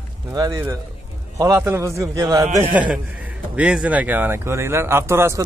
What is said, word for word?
Nima deydi? Holatini buzgim kelmadi. Benzin aka, mana ko'ringlar. Avtorasxod